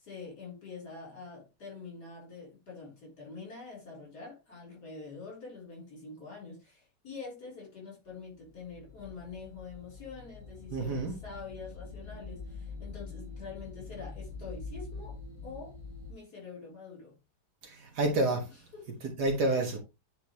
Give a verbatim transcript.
se empieza a terminar de, perdón, se termina de desarrollar alrededor de los veinticinco años. Y este es el que nos permite tener un manejo de emociones, decisiones uh-huh. sabias, racionales. Entonces, ¿realmente será estoicismo o mi cerebro maduró? Ahí te va, ahí te va eso.